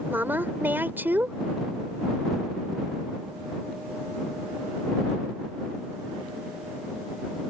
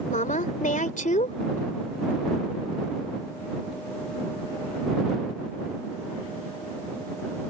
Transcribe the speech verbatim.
Mama, may I too?